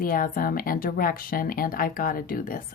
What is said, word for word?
enthusiasm and direction, and I've got to do this.